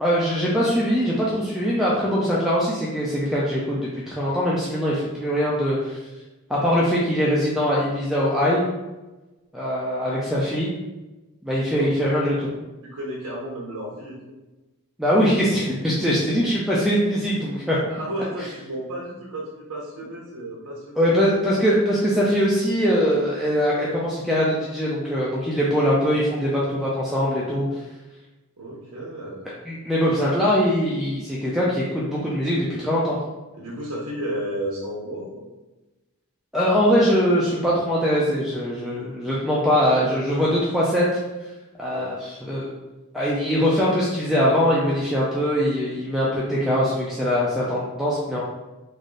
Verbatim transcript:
Euh, j'ai j'ai pas suivi, j'ai pas trop suivi, mais après Bob Sinclair aussi, c'est que- c'est quelqu'un que j'écoute depuis très longtemps, même si maintenant il fait plus rien de. À part le fait qu'il est résident à Ibiza au High, euh, avec sa fille, bah il fait, il fait rien du tout. Tu connais clairement même leur vie et tout. Bah oui, qu'est-ce que- je t'ai je t'ai dit que je suis passionné de musique, donc. euh, Ah ouais, toi, tu mens pas du tout quand tu dis passionné, c'est euh, passionné. Ouais, pa- parce que, parce que sa fille aussi, euh, elle, a- elle commence une carrière de D J, donc, euh, donc il l'épaule un peu, ils font des back-to-back ensemble et tout. Ok. Mais Bob Sinclair, il, il- c'est quelqu'un qui écoute beaucoup de musique depuis très longtemps. Et du coup, sa fille, elle, c'est en quoi? Euh, en vrai, je, je suis pas trop intéressé. Je, je, je te mens pas. Je, je vois deux, trois sets. Euh, euh, ah, il il refait un peu ce qu'il faisait avant. Il modifie un peu. Il, il met un peu de tech house vu que c'est la, c'est la tendance. Non.